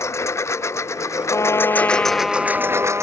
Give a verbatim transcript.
(no speech)